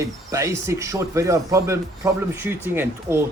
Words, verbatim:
basic short video on problem problem shooting and or